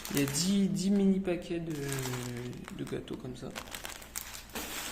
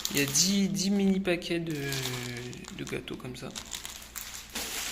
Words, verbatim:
Il y a dix mini paquets de, de gâteaux comme ça.